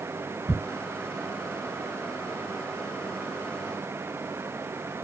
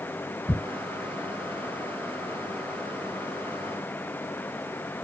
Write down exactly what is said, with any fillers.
(no speech)